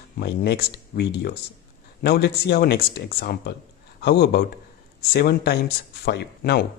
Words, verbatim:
my next videos. Now let's see our next example. How about seven times five? Now